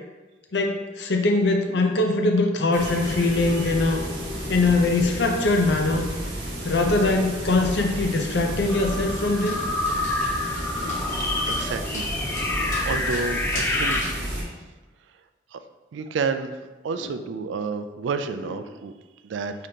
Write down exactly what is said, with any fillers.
like sitting with uncomfortable thoughts and feelings in a in a very structured manner rather than constantly distracting yourself from them. Exactly. Although I think uh, you can also do a version of that